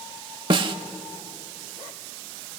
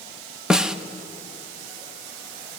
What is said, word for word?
(no speech)